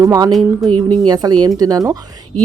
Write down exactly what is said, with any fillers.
Morning evening అసలు ఏం తినను.